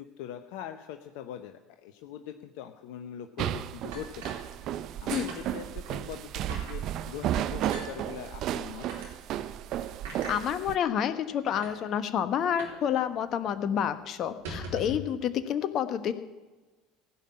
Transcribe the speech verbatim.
যুক্ত রাখা আর স্বচ্ছতা বজায় রাখা এসব উদ্যোগ কিন্তু অংশগ্রহণমূলক পরিবর্তন করতে পারে। আমার মনে হয় যে ছোট আলোচনা সভা আর খোলা মতামত বাক্স, তো এই দুটোতে কিন্তু পদ্ধতি